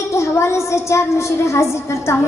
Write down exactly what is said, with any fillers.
के हवाले से चार मशवरे हाजिर करता हूँ।